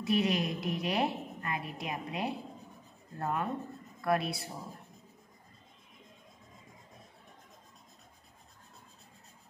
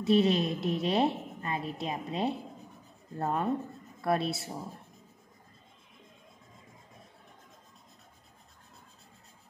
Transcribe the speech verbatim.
ધીરે ધીરે આ રીતે આપણે લોંગ કરીશું।